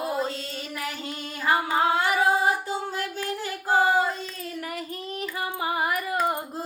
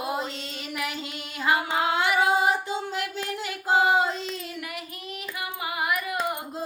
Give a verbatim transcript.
कोई नहीं हमारो तुम बिन कोई नहीं हमारो।